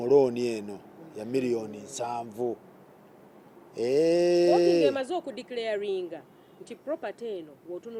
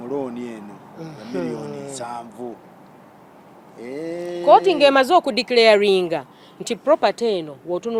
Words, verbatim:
Muloni eno ya milioni nsanvu. Eh. Koti ngemazo ku declaringa nti property eno wotunu